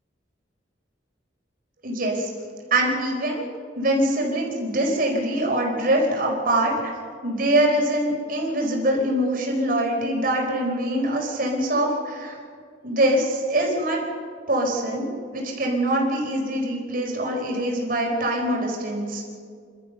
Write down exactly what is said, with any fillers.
Yes, and even when siblings disagree or drift apart, there is an invisible emotion loyalty that remain a sense of this is my person, which cannot be easily replaced or erased by time or distance.